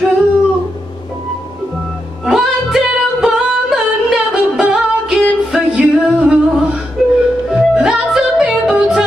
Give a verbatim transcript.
True. Wanted a woman, never bargained for you.